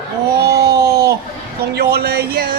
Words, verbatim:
โอ้ส่งโยนเลยเฮ้ย